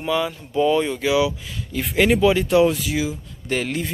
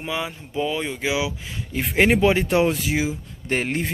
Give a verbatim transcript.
man, boy or girl, if anybody tells you they're living